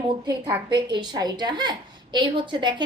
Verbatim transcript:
মধ্যেই থাকবে এই শাড়িটা। হ্যাঁ, এই হচ্ছে দেখেন